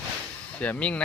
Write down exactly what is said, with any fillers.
เสียมิ่งนะ